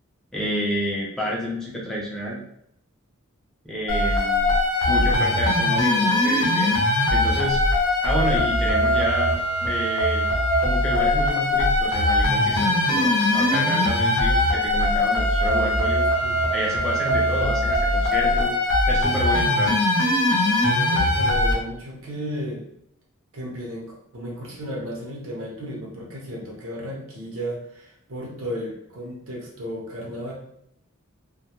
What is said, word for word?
eh, bares de música tradicional, eh, mucha oferta de ese movimiento que te decía. Entonces, ah bueno, y tenemos ya eh, como que lugares mucho más turísticos, el malecón que se acá al lado del río, que te comentaba donde se suele jugar polio, allá se puede hacer de todo, hacen hasta conciertos, es súper bonito, ¿verdad? Me alegra mucho que, que empiecen co- como a incursionar más en el tema del turismo, porque siento que Barranquilla, por todo el contexto carnaval,